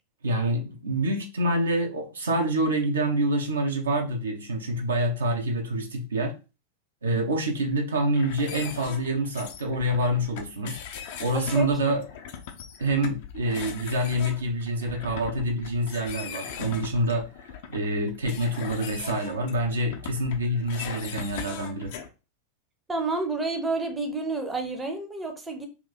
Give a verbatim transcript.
Yani büyük ihtimalle o sadece oraya giden bir ulaşım aracı vardır diye düşünüyorum. Çünkü bayağı tarihi ve turistik bir yer. Ee, o şekilde tahminimce en fazla yarım saatte oraya varmış olursunuz. Orasında da hem e, güzel yemek yiyebileceğiniz ya da kahvaltı edebileceğiniz yerler var. Onun dışında e, tekne turları vesaire var. Bence kesinlikle gidilmesi gereken yerlerden biri. Tamam, burayı böyle bir günü ayırayım mı yoksa git